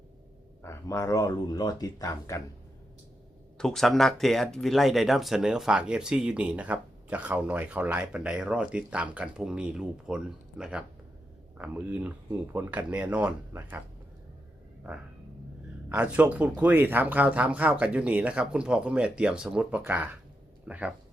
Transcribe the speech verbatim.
มารอลุ้นรอติดตามกันทุกสำนักที่แอดวิไลได้นำเสนอฝาก เอฟ ซี อยู่นี่นะครับจะเข้าหน่อยเข้าหลายปานใดรอติดตามกันพรุ่งนี้รู้ผลนะครับมื้ออื่นฮู้ผลกันแน่นอนนะครับอ่าอ่าช่วงพูดคุยถามข่าวถามข้าวกันอยู่นี่นะครับคุณพ่อคุณแม่เตรียมสมุดปากกานะครับ